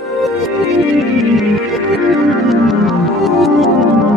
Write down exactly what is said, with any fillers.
(no speech)